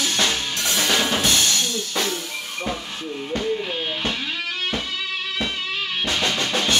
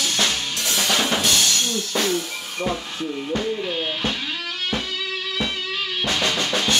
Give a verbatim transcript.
Sushi brasileiro.